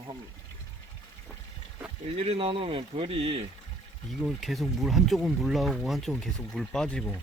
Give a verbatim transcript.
한 이래 나누면 벌이 이건 계속 물 한쪽은 물 나오고 한쪽은 계속 물 빠지고